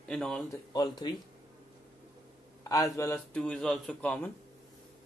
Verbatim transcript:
in all the, all three, as well as two is also common.